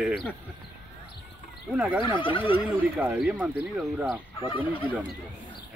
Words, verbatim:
Una cadena en promedio bien lubricada y bien mantenida dura cuatro mil kilómetros.